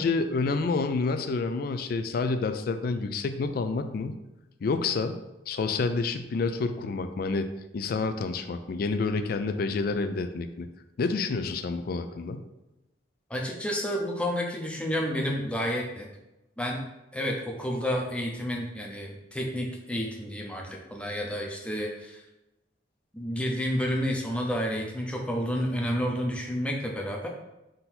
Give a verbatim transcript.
Bence önemli olan, üniversitede önemli olan şey sadece derslerden yüksek not almak mı? Yoksa sosyalleşip bir network kurmak mı? Hani insanlarla tanışmak mı? Yeni böyle kendi beceriler elde etmek mi? Ne düşünüyorsun sen bu konu hakkında? Açıkçası bu konudaki düşüncem benim gayet net. Ben evet okulda eğitimin yani teknik eğitim diyeyim artık buna ya da işte girdiğim bölüm neyse ona dair eğitimin çok olduğunu, önemli olduğunu düşünmekle beraber